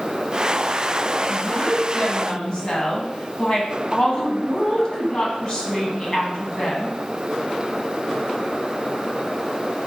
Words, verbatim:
Mademoiselle, why, all the world could not persuade me after them.